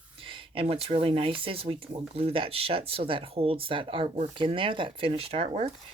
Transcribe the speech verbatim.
And what's really nice is we will glue that shut so that holds that artwork in there, that finished artwork.